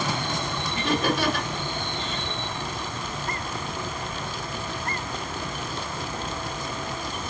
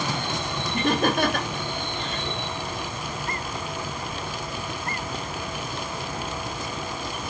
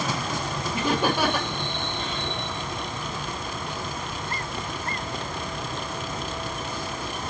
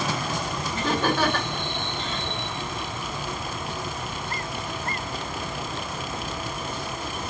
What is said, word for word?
(no speech)